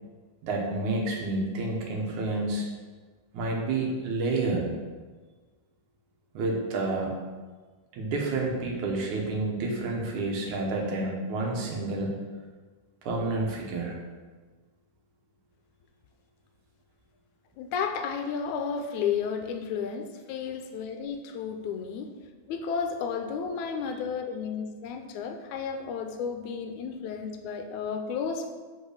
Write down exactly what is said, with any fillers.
that makes me think influence might be layered with uh, different people shaping different fates rather than one single permanent figure. That idea of layered influence feels very true to me because although my mother remains central, I have also been influenced by a close